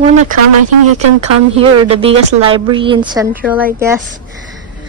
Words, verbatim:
Wanna come? I think you can come here, the biggest library in Central, I guess.